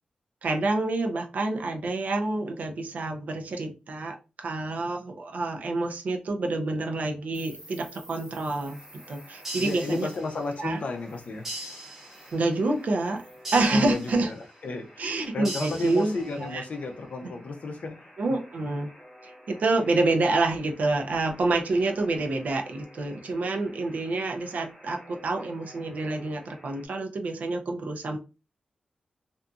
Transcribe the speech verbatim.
Kadang nih bahkan ada yang nggak bisa bercerita kalau, eee, emosinya tuh bener-bener lagi tidak terkontrol gitu. Jadi Ini ini biasanya pasti masalah ketika cinta ini pasti ya? nggak juga, Oh enggak juga, oke. Kayak karena nggak tadi emosi kan, juga. emosi nggak terkontrol, terus terus, Kak? Mhm, itu beda-beda lah gitu, eee, pemacunya tuh beda-beda gitu. Cuman intinya di saat aku tahu emosinya dia lagi nggak terkontrol itu biasanya aku berusaha